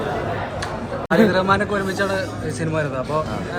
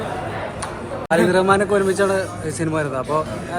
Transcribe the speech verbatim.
ഹരിതരമാനൊക്കെ ഒരുമിച്ചാണ് സിനിമ വരുന്നത്. അപ്പോൾ